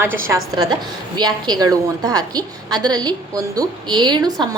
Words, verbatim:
ಸಮಾಜಶಾಸ್ತ್ರದ ವ್ಯಾಖ್ಯೆಗಳು ಅಂತ ಹಾಕಿ ಅದರಲ್ಲಿ ಒಂದು ಏಳು ಸಮ